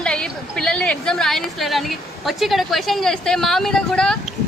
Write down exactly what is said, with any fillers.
పిల్లల్ని ఎగ్జామ్ రాయనిస్తలేరని వచ్చి ఇక్కడ క్వశ్చన్ చేస్తే మా మీద కూడా